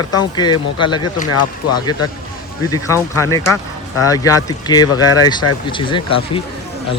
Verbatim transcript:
करता हूँ कि मौका लगे तो मैं आपको आगे तक भी दिखाऊँ खाने का। यहाँ टिक्के वगैरह इस टाइप की चीज़ें काफ़ी